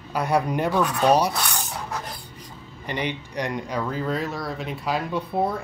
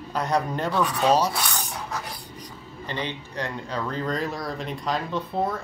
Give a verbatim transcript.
I have never bought an, a, an, a re-railer of any kind before.